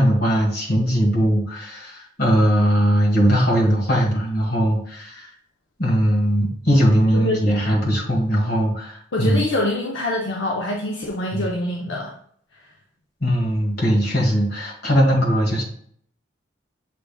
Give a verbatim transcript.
的话，前几部，呃，有的好有的坏吧。然后，嗯，一九零零也还不错。然后，我觉得一嗯九零零拍的挺好，我还挺喜欢一九零零的。嗯，对，确实，他的那个就是